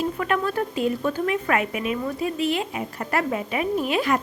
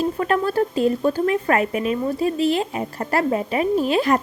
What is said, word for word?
তিন ফোঁটা মতো তেল প্রথমে ফ্রাই প্যানের মধ্যে দিয়ে এক হাতা ব্যাটার নিয়ে হাত